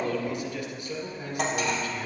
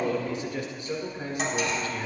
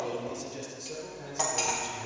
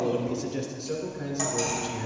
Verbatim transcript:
He suggested several kinds of work which he